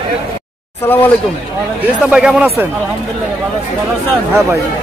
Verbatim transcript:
আসসালামু আলাইকুম। ইসলাম ভাই কেমন আছেন? আলহামদুলিল্লাহ ভালো আছি। ভালো আছেন? হ্যাঁ ভাই।